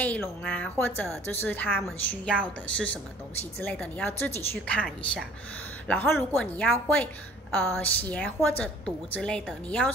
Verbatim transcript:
内容啊，或者就是他们需要的是什么东西之类的，你要自己去看一下。然后如果你要会呃写或者读之类的，你要